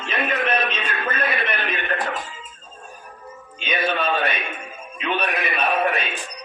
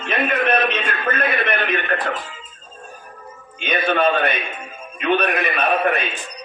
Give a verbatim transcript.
எங்கள் மேலும் எங்கள் பிள்ளைகள் மேலும் இருக்கட்டும். இயேசுநாதரை, யூதர்களின் அரசரை